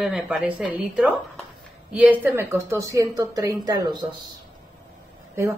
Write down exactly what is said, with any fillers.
me parece el litro, y este me costó ciento treinta los dos. Le digo,